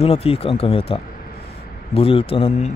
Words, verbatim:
눈앞이 깜깜했다. 무리를 떠는